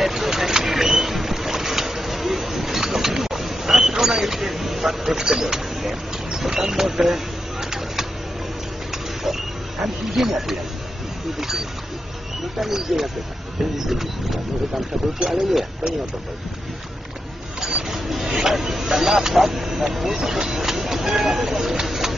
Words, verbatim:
Ta strona jest bardzo wstępnie, bo tam może... O, tam ziemia tu jest. No tam jest ziemia też. Może tam szabulku, ale nie, to nie o to chodzi. Ta napad na